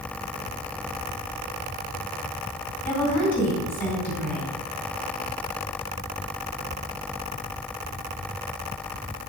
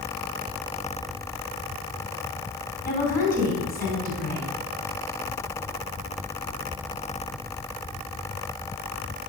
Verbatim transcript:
Cavalcanti, centigrade.